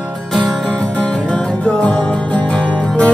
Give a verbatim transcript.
(no speech)